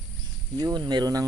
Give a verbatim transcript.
Yun, meron ng